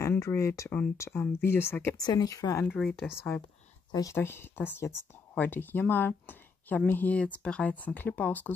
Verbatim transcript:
Android und ähm, Videos gibt es ja nicht für Android, deshalb zeige ich euch das jetzt heute hier mal. Ich habe mir hier jetzt bereits einen Clip ausgesucht.